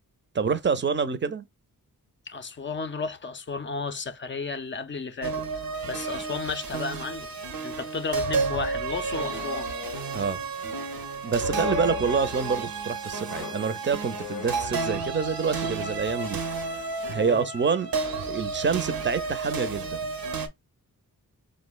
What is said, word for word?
طب رحت اسوان قبل كده؟ أسوان، رحت أسوان اه السفرية اللي قبل اللي فاتت. بس أسوان مشتى بقى يا معلم. انت بتضرب اتنين في واحد، الأقصر وأسوان. اه. بس خلي بالك والله اسوان برضو بتروح في الصيف عادي. انا رحتها كنت في بدايه الصيف زي كده، زي دلوقتي كده، زي الايام دي. هي اسوان الشمس بتاعتها حاميه جدا.